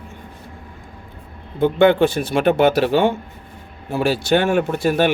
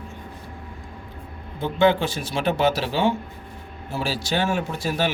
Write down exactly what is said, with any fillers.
Book back questions மட்டும் பார்த்துருக்கோம். நம்முடைய சேனலை பிடிச்சிருந்தால்